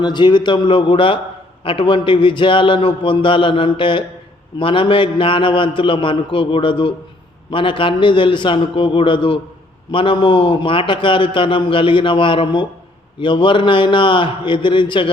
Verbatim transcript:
మన జీవితంలో కూడా అటువంటి విజయాలను పొందాలనంటే మనమే జ్ఞానవంతులం అనుకోకూడదు, మనకు అన్నీ తెలుసు అనుకోకూడదు. మనము మాటకారితనం కలిగిన వారము, ఎవరినైనా ఎదిరించగ